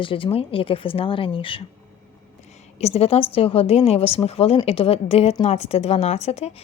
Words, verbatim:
з людьми, яких ви знали раніше. Із дев'ятнадцятої години і восьми хвилин і до дев'ятнадцятої дванадцять